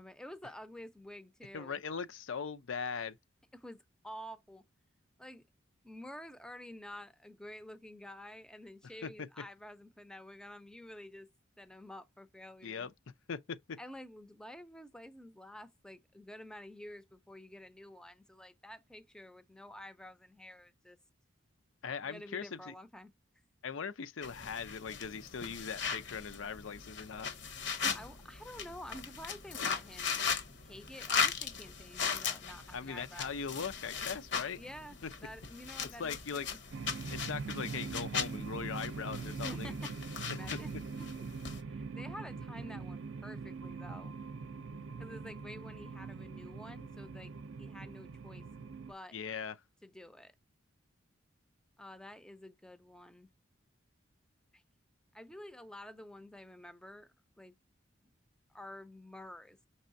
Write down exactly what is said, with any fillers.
It was the ugliest wig too. It looks so bad. It was awful. Like, Murr's already not a great looking guy, and then shaving his eyebrows and putting that wig on him, you really just set him up for failure. Yep. And like, driver's license lasts like a good amount of years before you get a new one. So like, that picture with no eyebrows and hair is just. I, I'm curious if for he, a long time. I wonder if he still has it. Like, does he still use that picture on his driver's license or not? I, I don't know. I'm surprised they let him take it. I guess they can't say anything about not having I mean, that's eyebrows. How you look, I guess, right? Yeah. That, you know, it's like, you like, it's not gonna be like, hey, go home and grow your eyebrows or something. They had to time that one perfectly, though. Because it was like right when he had to renew one, so like, he had no choice but yeah. to do it. Oh, that is a good one. I feel like a lot of the ones I remember, like, are Murr's.